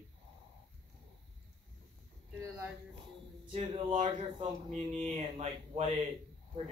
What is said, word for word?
To the larger film. To the larger film community and like what it